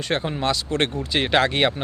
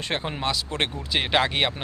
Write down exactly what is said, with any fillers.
এখন মাস্ক পরে ঘুরছে, এটা আগেই আপনার